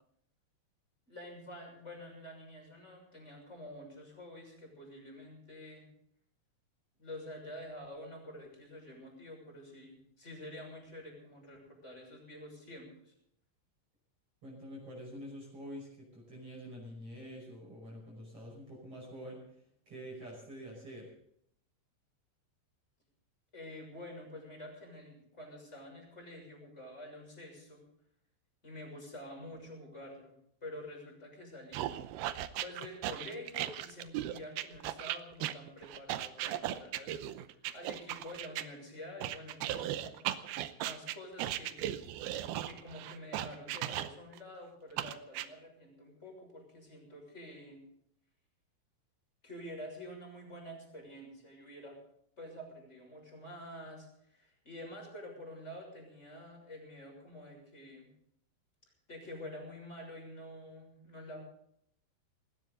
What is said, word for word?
La infa- bueno, en la niñez uno tenía como muchos hobbies que posiblemente los haya dejado uno por X o Y motivo, pero sí, sí sería muy chévere como recordar esos viejos tiempos. Cuéntame cuáles son esos hobbies que tú tenías en la niñez o, o bueno, cuando estabas un poco más joven que dejaste de hacer. Eh, bueno, pues mira que en el- cuando estaba en el colegio jugaba baloncesto y me gustaba mucho jugarlo, pero resulta que salí pues del colegio y sentía que no estaba como tan preparado para entrar al, al equipo de la universidad y bueno, pues, más cosas que, que como que me dejaron dejar eso a un lado, pero la verdad me arrepiento un poco porque siento que, que hubiera sido una muy buena experiencia y hubiera pues aprendido mucho más y demás, pero por un lado tenía el miedo como de que, de que fuera muy malo y no, no la